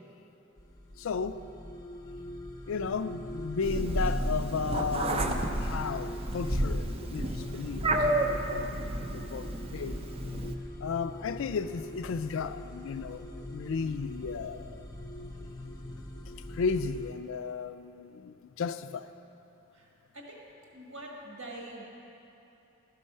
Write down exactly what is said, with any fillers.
So, you know, being that of uh, how culture is believed, um, I think it, is, it has gotten, you know, really uh, crazy and uh, justified. I think what they